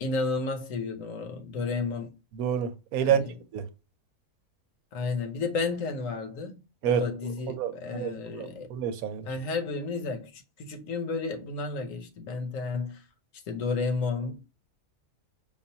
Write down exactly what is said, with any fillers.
İnanılmaz seviyordum o Doraemon. Doğru. Hani Eğlenceliydi. aynen. Bir de Ben ten vardı. O Evet. da O, o dizi da evet, o da, eee, o da ben efsanedir. her bölümünü izler. Küçük küçüklüğüm böyle bunlarla geçti. Ben ten, işte Doraemon.